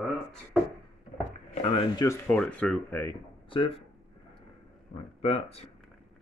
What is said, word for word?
that, and then just pour it through a sieve like that.